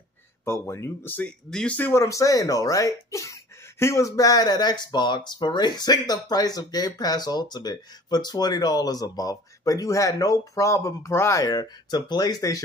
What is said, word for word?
But when you see, do you see what I'm saying though, right? He was mad at Xbox for raising the price of Game Pass Ultimate for twenty dollars a month, but you had no problem prior to PlayStation